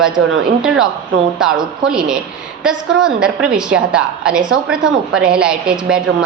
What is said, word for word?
દરવાજાનો ઇન્ટરલોકનું તાળું ખોલીને તસ્કરો અંદર પ્રવેશ્યા હતા અને સૌપ્રથમ ઉપર રહેલા એટેચ બેડરૂમમાં